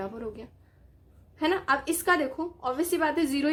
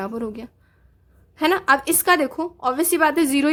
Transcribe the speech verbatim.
बराबर हो गया है ना। अब इसका देखो, ऑब्वियसली बात है जीरो